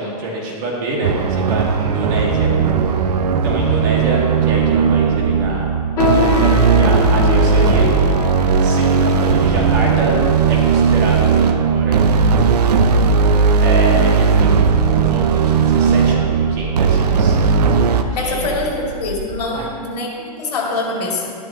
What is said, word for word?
Internet va bene, si va in Indonesia. Então, Indonésia, que é aquele país ali na, na Ásia Oceania, sim, a capital de Jakarta é considerada agora. É, dezessete mil e quinhentas. Essa foi a nossa portuguesa, não, nem passava pela cabeça.